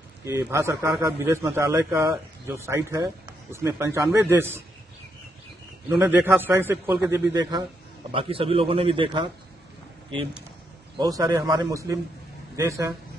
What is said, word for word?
कि भारत सरकार का विदेश मंत्रालय का जो साइट है उसमें पंचानवे देश इन्होंने देखा, स्वयं से खोल के भी देखा और बाकी सभी लोगों ने भी देखा कि बहुत सारे हमारे मुस्लिम देश हैं